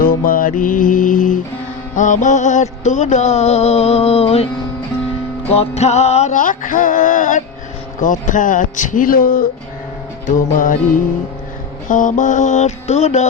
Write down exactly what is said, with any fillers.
তোমারই আমার তো নয়, কথা রাখার কথা ছিল তোমারই আমার তো নয়।